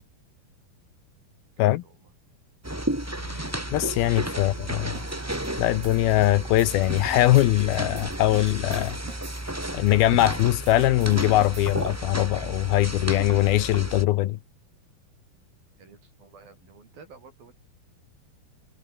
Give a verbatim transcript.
فاهم. بس يعني ف لا الدنيا كويسة يعني. حاول حاول نجمع فلوس فعلا ونجيب عربية بقى كهرباء أو هايبرد يعني، ونعيش التجربة دي. يا ريت والله يا ابني، ونتابع برضه.